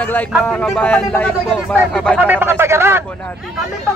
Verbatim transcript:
Nag-like mga kabayan, like po mga kabayan para ma-sponsor po natin.